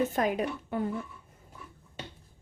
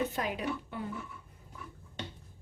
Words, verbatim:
side ഒന്ന്